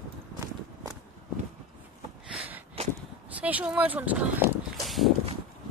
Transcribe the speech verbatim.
Sai schon mal tun.